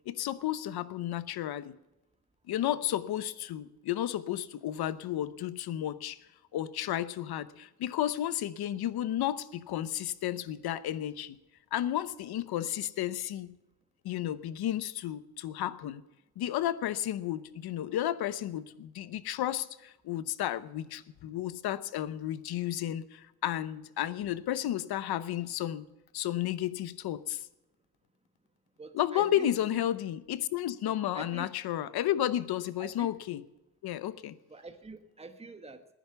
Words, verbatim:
It's supposed to happen naturally. You're not supposed to you're not supposed to overdo or do too much or try too hard, because once again you will not be consistent with that energy. And once the inconsistency, you know, begins to to happen, the other person would, you know, the other person would, the, the trust would start which would start um reducing, and and you know the person will start having some some negative thoughts. But Love I bombing is think unhealthy. It seems normal I and think natural. Everybody does it, but I it's not feel okay. Yeah, okay. but I feel I feel that